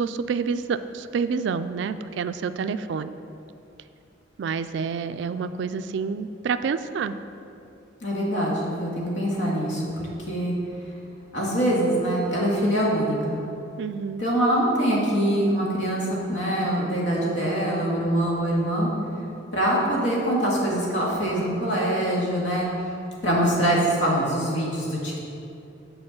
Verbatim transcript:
supervisão supervisão, né, porque é no seu telefone. Mas é é uma coisa, assim, pra pensar. É verdade, viu, eu tenho que pensar nisso, porque às vezes, né, ela é filha única, Uhum. então ela não tem aqui uma criança, né, da idade dela, um irmão ou irmã, pra poder contar as coisas que ela fez no colégio, né, pra mostrar esses famosos vídeos do